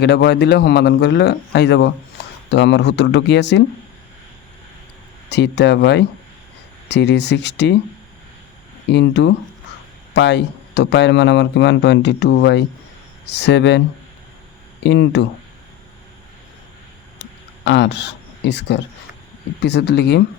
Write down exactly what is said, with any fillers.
এটা বহাই দিলে সমাধান কৰিলে আহি যাব। তো আমাৰ সূত্ৰটো কি আছিল থিটা বাই থ্ৰী ছিক্সটি ইনটু পাই। তো পাইৰ মান আমাৰ কিমান টুৱেণ্টি টু বাই সেভেন ইনটু আর স্কোয়ার পিছত লিখিম